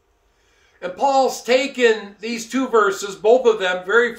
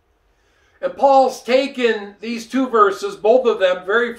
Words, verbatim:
And Paul's taken these two verses, both of them very